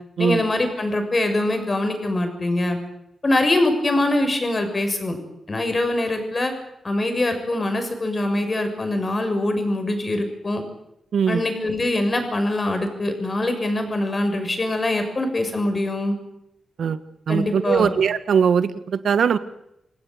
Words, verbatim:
நீங்க ம். இந்த மாரி பண்றப்ப எதுவுமே கவனிக்க மாட்றீங்க. இப்ப நெறைய முக்கியமான விஷயங்கள் பேசுவோம். ஏன்னா, இரவு நேரத்துல அமைதியா இருக்கும். மனசு கொஞ்சம் அமைதியா இருக்கும். அந்த நாள் ஓடி முடிஞ்சு இருக்கும். ம். அன்னைக்கு வந்து என்ன பண்ணலாம் அடுத்து? நாளைக்கு என்ன பண்ணலான்ற விஷயங்கள்லாம் எப்ப பேச முடியும்? ஆ. கண்டிப்பா. நமக்குன்னே ஒரு நேரத்த அவங்க ஒதுக்கி குடுத்தா தான் நம்ம